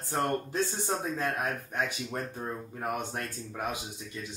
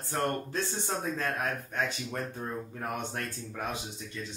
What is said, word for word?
So this is something that I've actually went through. You know, I was nineteen, but I was just a kid. Just